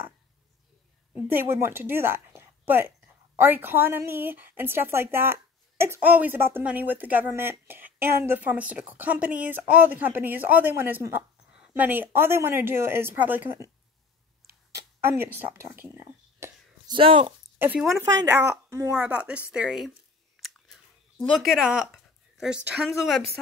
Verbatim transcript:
they would want to do that. But our economy and stuff like that, it's always about the money with the government and the pharmaceutical companies, all the companies, all they want is mo- money. All they want to do is probably... Com- I'm going to stop talking now. So, if you want to find out more about this theory, look it up. There's tons of websites.